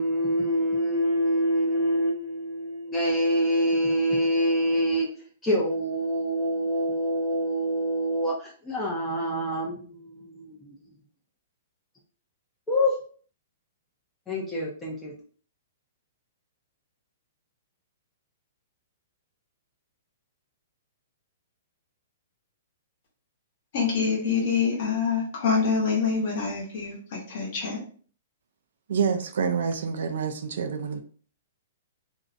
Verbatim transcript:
Nghe Kiều Nam. Thank you, thank you. Thank you, Beauty. Uh, Kwanda, Lele, would either of you like to chat? Yes, Grand Rising, Grand Rising to everyone.